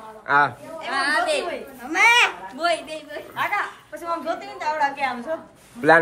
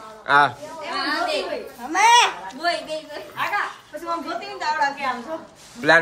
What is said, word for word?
Ah. Ah, adik. Mama. Boy, boy, boy. Kakak, pas mau voting tak udah kayak amso.